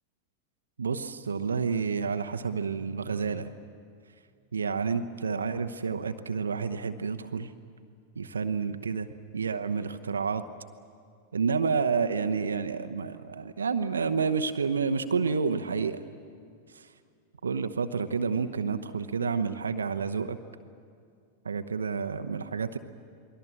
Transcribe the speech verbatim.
بص والله، على حسب الغزالة. يعني انت عارف في اوقات كده الواحد يحب يدخل يفنن كده يعمل اختراعات. انما يعني يعني ما يعني ما ما- مش مش كل يوم الحقيقة. كل فترة كده ممكن ادخل كده اعمل حاجة على ذوقك، حاجة كده من الحاجات.